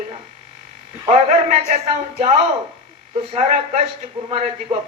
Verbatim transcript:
अगर मैं कहता हूँ जाओ तो सारा कष्ट गुरु महाराज जी को